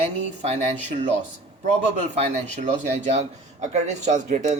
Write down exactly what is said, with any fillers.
any financial loss, probable financial loss, यानी जहाँ occurrence charge greater